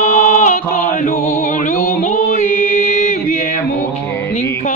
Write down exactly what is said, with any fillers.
Kalulu mui biemo kening